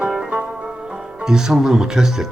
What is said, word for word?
İnsanlığımı test et.